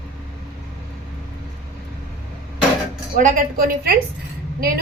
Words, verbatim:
వడగట్టుకొని friends నేను